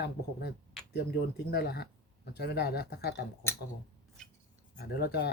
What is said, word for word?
ต่ำกว่าหกเนี่ยเตรียมโยนทิ้งได้แล้วฮะมันใช้ไม่ได้แล้วถ้าค่าต่ำกว่าหกครับผมเดี๋ยวเราจะ